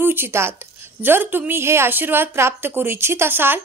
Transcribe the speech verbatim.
इच्छितात. जर तुम्ही हे आशीर्वाद प्राप्त करू इच्छित असाल